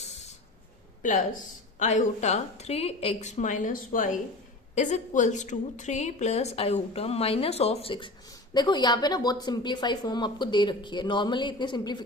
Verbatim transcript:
plus iota three x minus y is equals to three plus iota minus of six। देखो यहाँ पे ना बहुत सिंप्लीफाई फॉर्म आपको दे रखी है, नॉर्मली इतनी सिंप्लीफाई